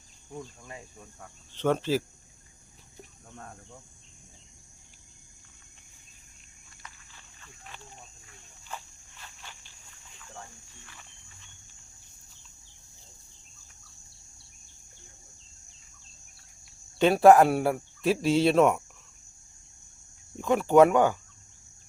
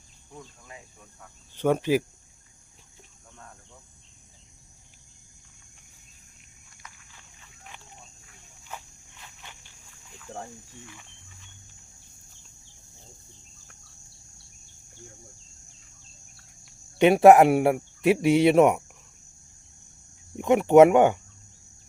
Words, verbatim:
พูดข้างในสวนผักสวนพริกแล้วมาหรือเปล่าเป็นตาอันติดดีอยู่เนาะมีคนกวนบ่